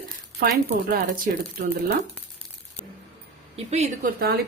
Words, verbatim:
Fine பவுடரை அரைச்சி எடுத்துட்டு வந்துடலாம். இப்போ இதுக்கு ஒரு தாளிப்பு